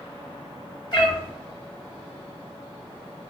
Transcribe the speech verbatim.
(no speech)